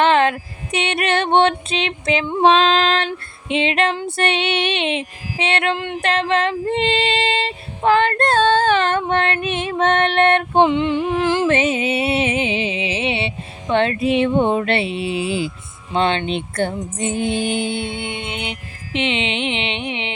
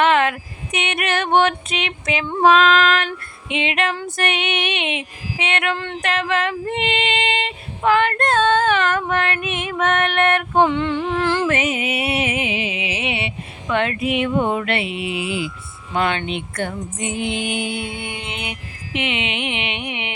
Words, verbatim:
திருவொற்றி பெம்மான் இடம் செய் பெரும் தவமே படாமணி மலர் கொம்பே வடிவுடை மாணிக்கமே.